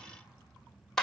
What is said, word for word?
(no speech)